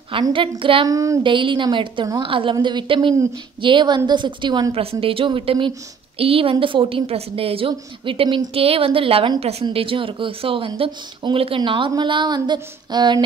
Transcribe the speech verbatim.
Hundred gram daily நம்ம எடுத்துக்கணும். அதில் வந்து விட்டமின் ஏ வந்து சிக்ஸ்டி ஒன் பர்சன்டேஜும் விட்டமின் இ வந்து ஃபோர்டீன் பர்சன்டேஜும் விட்டமின் கே வந்து லெவன் பர்சன்டேஜும் இருக்கும். ஸோ வந்து உங்களுக்கு நார்மலாக வந்து